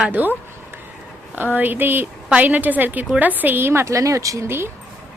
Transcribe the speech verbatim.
కాదు. ఇది పైన వచ్చేసరికి కూడా సేమ్ అట్లనే వచ్చింది.